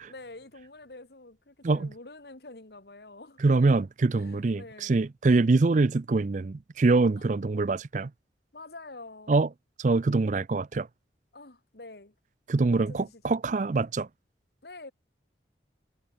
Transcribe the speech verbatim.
네, 이 동물에 대해서 그렇게 잘 어, 모르는 편인가 봐요. 그러면 그 동물이 네. 혹시 되게 미소를 짓고 있는 귀여운 그런 동물 맞을까요? 맞아요. 어, 저 그 동물 알 것 같아요. 아, 네. 그 동물은 코, 맞춰주시죠. 코카 맞죠? 네,